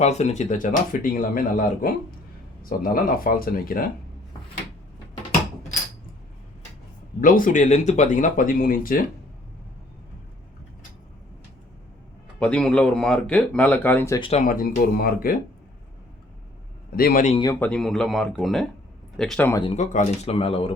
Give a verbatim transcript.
Falls and வச்சு தைச்சா தான் fitting எல்லாமே நல்லாயிருக்கும். ஸோ அதனால் நான் ஃபால்ஸ் அண்ட் வைக்கிறேன். ப்ளவுஸுடைய லென்த்து பார்த்தீங்கன்னா பதிமூணு இன்ச்சு. பதிமூணில் ஒரு மார்க்கு, மேலே கால் இன்ச் எக்ஸ்ட்ரா மார்ஜினுக்கு ஒரு மார்க்கு. அதே மாதிரி இங்கேயும் பதிமூணில் மார்க் ஒன்று, எக்ஸ்ட்ரா மார்ஜினுக்கும் கால் இன்ச்சில் மேலே ஒரு